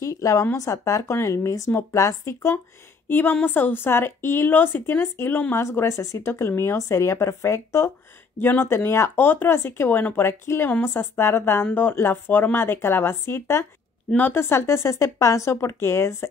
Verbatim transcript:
aquí la vamos a atar con el mismo plástico y vamos a usar hilo. Si tienes hilo más gruesecito que el mío sería perfecto. Yo no tenía otro, así que bueno, por aquí le vamos a estar dando la forma de calabacita. No te saltes este paso porque es